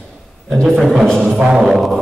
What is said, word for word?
A different question, follow-up.